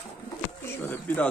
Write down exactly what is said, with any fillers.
Şöyle biraz